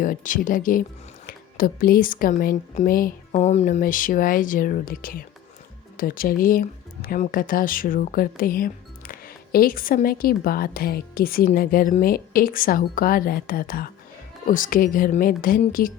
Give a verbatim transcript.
अच्छी लगे तो प्लीज़ कमेंट में ओम नमः शिवाय ज़रूर लिखें। तो चलिए हम कथा शुरू करते हैं। एक समय की बात है, किसी नगर में एक साहूकार रहता था। उसके घर में धन की